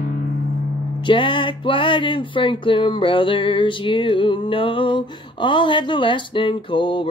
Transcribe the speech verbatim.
Jack White and Franklin brothers, you know, all had the last name Cole.